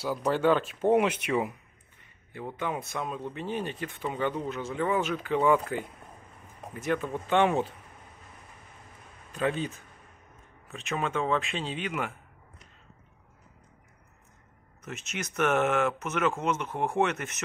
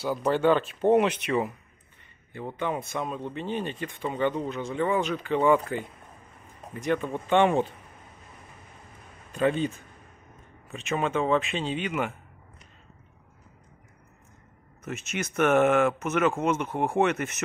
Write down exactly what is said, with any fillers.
от байдарки полностью. И вот там вот в самой глубине Никита в том году уже заливал жидкой латкой. Где-то вот там вот травит. Причем этого вообще не видно. То есть чисто пузырек воздуха выходит и все.